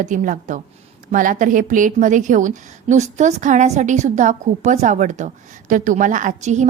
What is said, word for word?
अप्रतिम लागतं. मला तर हे प्लेटमध्ये घेऊन नुसतंच खाण्यासाठी सुद्धा खूपच आवडतं. तर तुम्हाला आजची ही